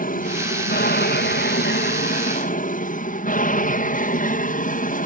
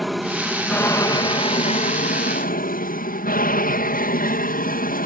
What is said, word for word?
(no speech)